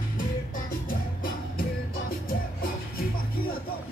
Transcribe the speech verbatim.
(no speech)